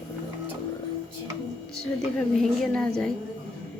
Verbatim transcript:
যদি বা ভেঙে না যায়